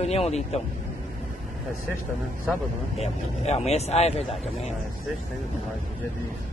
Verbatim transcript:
Reunião ali então. É sexta, né? Sábado, né? É, amanhã. É, amanhã. Ah, é verdade, amanhã. Ah, é sexta ainda, mais dia de